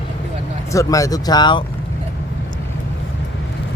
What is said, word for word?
สดใหม่ทุกเช้า